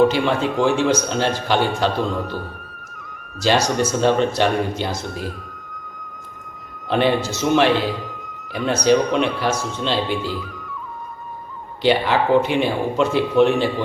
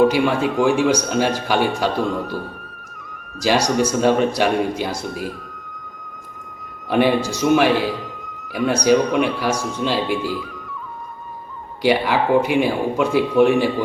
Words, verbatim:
કોઠીમાંથી કોઈ દિવસ અનાજ ખાલી થતું નહોતું, જ્યાં સુધી સદાવ્રત ચાલ્યું ત્યાં સુધી. અને જસુમાએ એમના સેવકોને ખાસ સૂચના આપી હતી કે આ કોઠીને ઉપરથી ખોલીને કોઈ